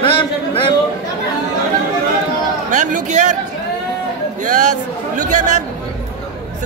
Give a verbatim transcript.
Ma'am, ma'am. Ma'am, look here. Yes, look here, ma'am.